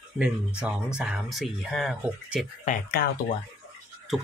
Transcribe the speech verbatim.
หนึ่ง สอง สาม สี่ ห้า หก เจ็ด แปด เก้าตัว